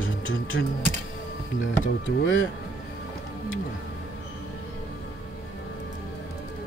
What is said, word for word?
Dun, dun, dun. Let out the way.